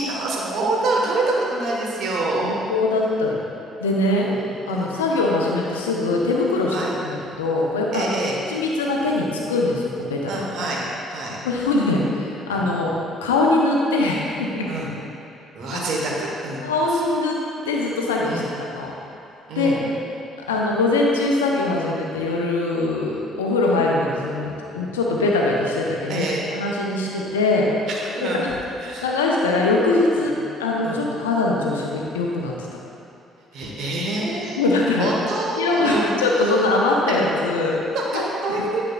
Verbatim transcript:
サポーター食べたことないですよ。本当だった。でね、あの作業を始めてすぐ手袋してるんだけど、やっぱりえ蜂蜜が手につくんですよ、ベタベタ。はいはい。これをね、あの顔に塗ってうん。うわ、贅沢。うん。顔に塗ってずっと作業してたの。うん。で、あの午前中作業始めて夜お風呂入るのにそのちょっとベタベタしてるんで、ええ安心してて、で、うん。流したら翌日、あの、ちょっと肌の調子が良くなってた。ええもうだから、ほんと？色がちょっとそんな余ったやつ